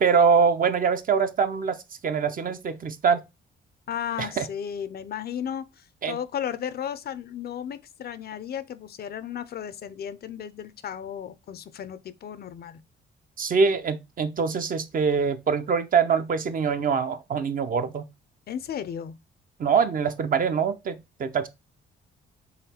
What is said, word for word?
Pero bueno, ya ves que ahora están las generaciones de cristal. Ah, sí, me imagino En- todo color de rosa. No me extrañaría que pusieran un afrodescendiente en vez del chavo con su fenotipo normal. sí, en- entonces, este, por ejemplo, ahorita no le puedes decir ñoño a, a un niño gordo. ¿En serio? No, en las primarias no, te, te tach-